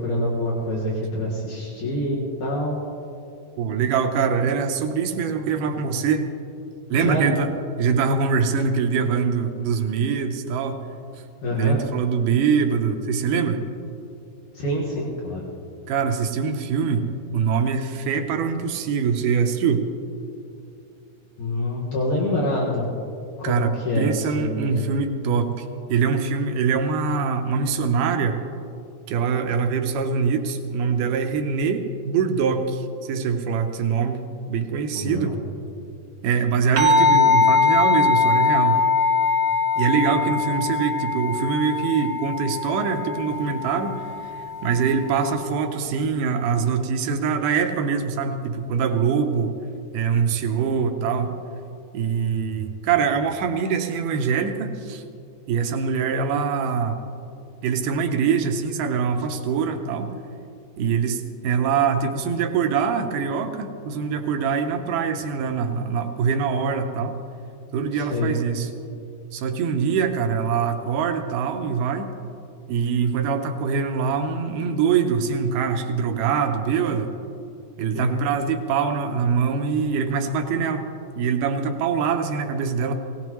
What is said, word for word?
procurando alguma coisa aqui para assistir e tal. Pô, legal, cara. Era sobre isso mesmo que eu queria falar com você. Lembra que a gente, tá- Ah, a gente tava conversando aquele dia falando do- dos medos e tal? Daí a gente falou aham. do bêbado. Você se lembra? Sim, sim, claro. Cara, assisti um filme. O nome é Fé para o Impossível. Você já assistiu? Não tô lembrado Cara, qual que é pensa esse num, num filme. filme top. Ele é um filme, ele é uma, uma missionária que ela, ela veio dos Estados Unidos. O nome dela é Renée Burdock. Não sei se você já ouviu falar desse nome, bem conhecido. Não. É baseado em, tipo, em fato real mesmo, história real. E é legal que no filme você vê que tipo, o filme meio que conta a história, tipo um documentário, mas aí ele passa foto, assim, a- as notícias da, da época mesmo, sabe? Tipo, quando a Globo é, anunciou e tal. E, cara, é uma família, assim, evangélica. E essa mulher, ela... Eles têm uma igreja, assim, sabe? Ela é uma pastora e tal. E eles... Ela tem o costume de acordar, carioca, costume de acordar e ir na praia, assim, andar na, na, na- correr na orla e tal. Todo dia ela faz Sei. isso. Só que um dia, cara, ela acorda e tal e vai. E quando ela tá correndo lá, um, um doido, assim, um cara, acho que drogado, bêbado, ele tá com um pedaço de pau na, na mão e ele começa a bater nela. E ele dá muita paulada, assim, na cabeça dela.